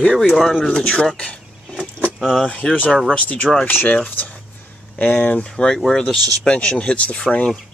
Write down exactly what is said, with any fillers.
Here we are under the truck. Uh, here's our rusty drive shaft, and right where the suspension hits the frame